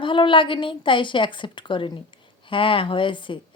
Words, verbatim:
ভালো লাগেনি, তাই সে অ্যাকসেপ্ট করেনি। হ্যাঁ হয়েছে,